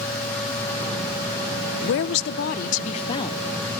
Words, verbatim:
Where was the body to be found?